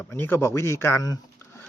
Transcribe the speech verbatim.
อันนี้ก็บอกวิธีการ